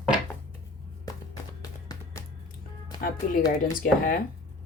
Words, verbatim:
आपके लिए गाइडेंस क्या है।